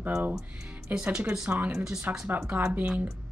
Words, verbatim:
Bow is such a good song, and it just talks about God being